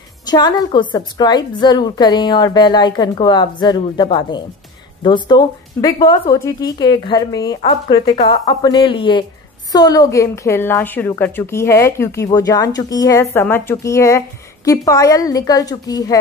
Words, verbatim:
Channel को subscribe जरूर करें और बेल आइकन को आप जरूर दबा दें। दोस्तों, बिग बॉस ओटीटी के घर में अब कृतिका अपने लिए सोलो गेम खेलना शुरू कर चुकी है, क्योंकि वो जान चुकी है, समझ चुकी है कि पायल निकल चुकी है